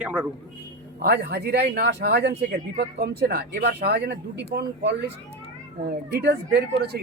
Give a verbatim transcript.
আমরা রুখব। আজ হাজিরায় না শাহজাহান শেখের বিপদ কমছে না। এবার শাহজাহানের দুটি ফোন কল লিস্ট ডিটেলস বের করেছে